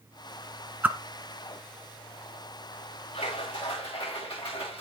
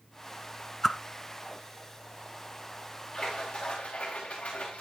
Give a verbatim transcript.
(no speech)